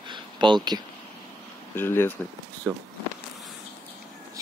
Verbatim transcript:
палки железные. Все.